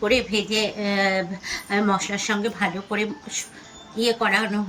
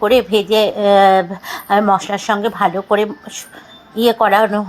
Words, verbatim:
করে ভেজে মশলার সঙ্গে ভালো করে ইয়ে করানো